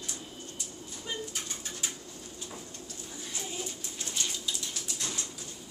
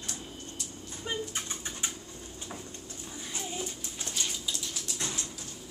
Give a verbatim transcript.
But I,